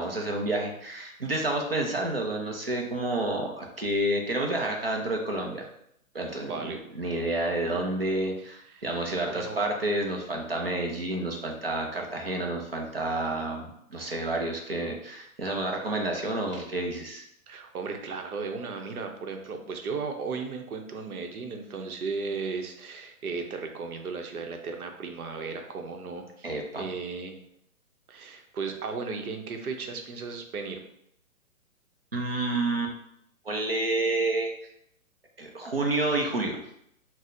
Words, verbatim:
vamos a hacer un viaje. Entonces estamos pensando, güey, no sé cómo, a qué, queremos viajar acá dentro de Colombia. Pero entonces, Vale. ni idea de dónde, ya hemos ido a otras partes, nos falta Medellín, nos falta Cartagena, nos falta, no sé, varios, que ¿tienes alguna recomendación o qué dices? Hombre, claro, de una, mira, por ejemplo, pues yo hoy me encuentro en Medellín, entonces eh, te recomiendo la ciudad de la eterna primavera, cómo no. Epa. Eh, pues, ah, bueno, ¿y en qué fechas piensas venir? Mm, ponle eh, junio y julio.